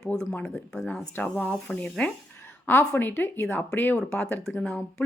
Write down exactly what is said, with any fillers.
போதுமானது. இப்போ நான் ஸ்டவ் ஆஃப் பண்ணிடுறேன். ஆஃப் பண்ணிவிட்டு இதை அப்படியே ஒரு பாத்திரத்துக்கு நான்